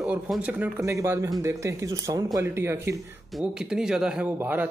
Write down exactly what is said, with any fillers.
और फ़ोन से कनेक्ट करने के बाद में हम देखते हैं कि जो साउंड क्वालिटी आखिर वो कितनी ज़्यादा है, वो बाहर